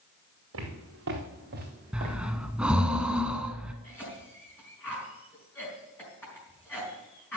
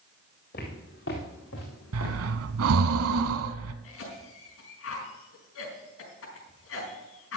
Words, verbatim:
(no speech)